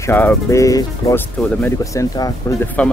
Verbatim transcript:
shall be close to the medical center, close to the pharmacy.